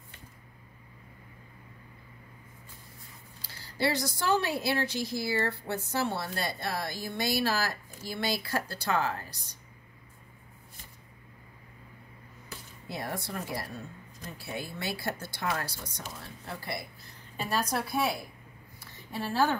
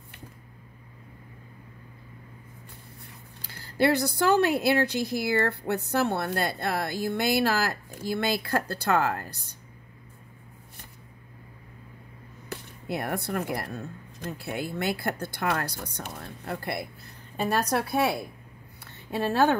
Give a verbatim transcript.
There's a soulmate energy here with someone that uh, you may not, you may cut the ties. Yeah, that's what I'm getting. Okay, you may cut the ties with someone. Okay, and that's okay. In another